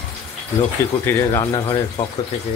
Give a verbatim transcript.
লক্ষ্মী কুটিরের রান্নাঘরের পক্ষ থেকে